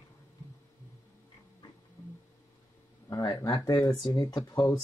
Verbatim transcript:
All right, Mateus, you need to post